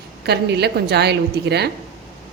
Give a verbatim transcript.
கரண்டியில் கொஞ்சம் ஆயில் ஊற்றிக்கிறேன்.